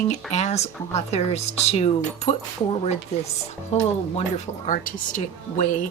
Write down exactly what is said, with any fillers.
as authors to put forward this whole wonderful artistic way